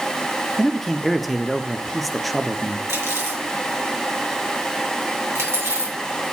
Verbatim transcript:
Then I became irritated over a piece that troubled me.